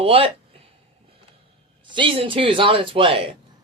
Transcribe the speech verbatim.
What? Season two is on its way.